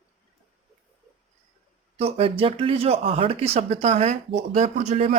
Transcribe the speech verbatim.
तो एग्जैक्टली जो आहड़ की सभ्यता है वो उदयपुर जिले में